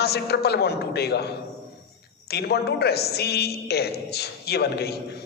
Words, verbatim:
यहां से triple bond टूटेगा, तीन बॉन्ड टूट रहा है, सी एच ये बन गई।